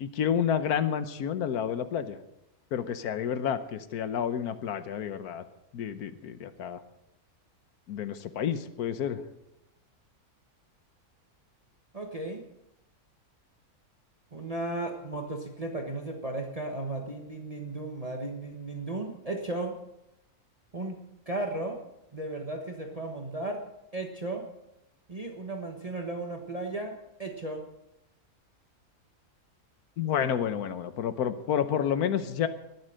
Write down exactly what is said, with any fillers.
Y quiero una gran mansión al lado de la playa, pero que sea de verdad, que esté al lado de una playa de verdad, de, de, de, de acá, de nuestro país, puede ser. Ok. Una motocicleta que no se parezca a Madin Din Din Dun, Madin Din Din Dun, hecho. Un carro de verdad que se pueda montar, hecho. Y una mansión al lado de una playa, hecho. Bueno, bueno, bueno, bueno, pero, pero- pero por lo menos ya